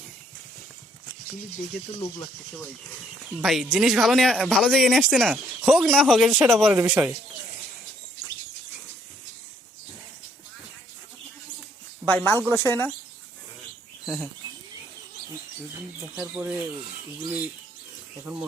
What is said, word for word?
দেখে তো লোভ লাগতেছে ভাই। ভাই জিনিস ভালো নিয়ে ভালো জায়গায় নিয়ে আসছে না, হোক না হোক সেটা পরের বিষয়। ভাই মালগুলো সে না এগুলি দেখার পরে এগুলি এখন